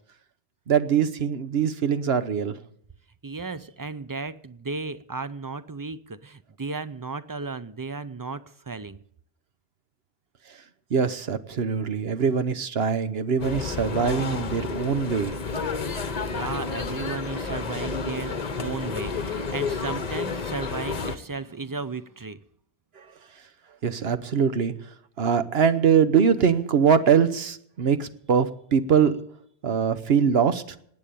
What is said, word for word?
that these thing these feelings are real. Yes, and that they are not weak, they are not alone, they are not failing. Yes, absolutely. Everyone is trying, everyone is surviving in their own way. Yeah, everyone is surviving their own way, and sometimes surviving itself is a victory. Yes, absolutely. Uh, and uh, do you think what else makes perf- people uh, feel lost?